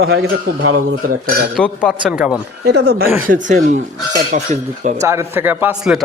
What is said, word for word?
হয়ে গেছে, খুব ভালো গুণের একটা গাভী। দুধ পাচ্ছেন কেমন? এটা তো ভাই সেম চার পাঁচ কেজি দুধ পাবে, চার থেকে পাঁচ লিটার।